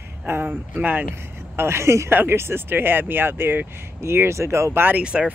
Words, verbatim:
Um, my uh, younger sister had me out there years ago body surfing.